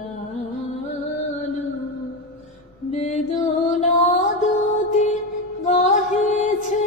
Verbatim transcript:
বেদনা দুটি গাহেছে